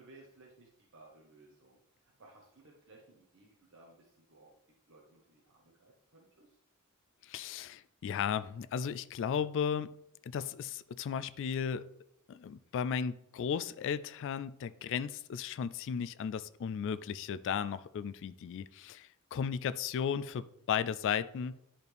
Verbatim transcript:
wäre jetzt vielleicht nicht die wahre Lösung. Aber hast du denn vielleicht eine Idee, wie du da ein bisschen so auch die Leute unter die Arme greifen könntest? Ja, also ich glaube, das ist zum Beispiel äh, bei meinen Großeltern, da grenzt es schon ziemlich an das Unmögliche, da noch irgendwie die Kommunikation für beide Seiten